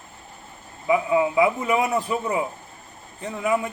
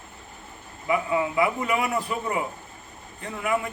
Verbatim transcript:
બાબુ લવાનો છોકરો, એનું નામ